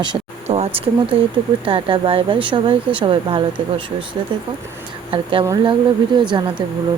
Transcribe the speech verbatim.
আশা তো আজকের মতো এইটুকু, টাটা বাই বাই সবাইকে। সবাই ভালো থেকো, সুস্থ থেকো, আর কেমন লাগলো ভিডিও জানাতে ভুলো।